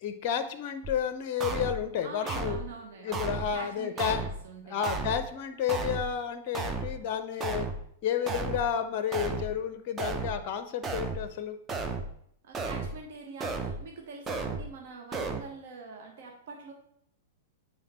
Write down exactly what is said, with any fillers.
ఈ క్యాచ్‌మెంట్ అన్ని ఏరియాలు ఉంటాయి. ఆ! వర్షం అవునవునండి. ఇప్పుడు అవును. ఆహ్, అదే క్యాచ్‌మెంట్ క్యా ఏరియాస్ ఆ! ఉంటాయి. క్యాచ్‌మెంట్ ఏరియా అంటే ఏంటి? దాన్ని ఏ విధంగా మరి చెరువులకి దానికి ఆ కాన్సెప్ట్ ఏంటి అసలు? ఆ క్యాచ్‌మెంట్ ఏరియా మీకు తెలుసా అండి మన వరంగల్ అంటే అప్పట్లో